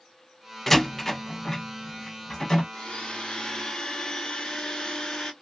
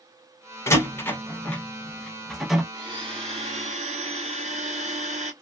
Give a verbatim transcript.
(no speech)